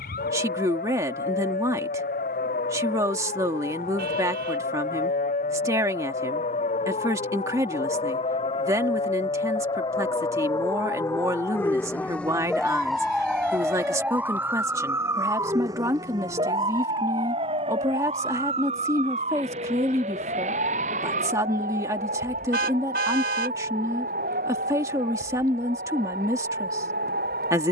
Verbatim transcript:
She grew red and then white. She rose slowly and moved backward from him, staring at him, at first incredulously, then with an intense perplexity more and more luminous in her wide eyes. It was like a spoken question. Perhaps my drunkenness deceived me, or perhaps I had not seen her face clearly before. But suddenly I detected in that unfortunate a fatal resemblance to my mistress.